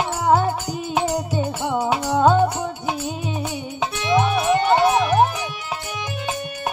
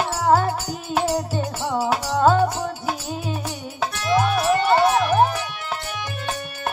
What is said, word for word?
থাকিয়ে দেহ বুঝি